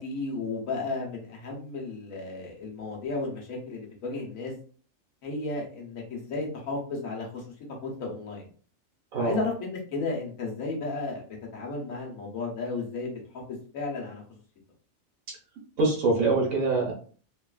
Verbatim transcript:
دي وبقى من أهم ال المواضيع والمشاكل اللي بتواجه الناس، هي إنك إزاي تحافظ على خصوصيتك وأنت أونلاين. فعايز آه. أعرف منّك كده أنت إزاي بقى بتتعامل مع الموضوع ده، وإزاي بتحافظ فعلًا على خصوصيتك؟ بُص، هو في الأول كده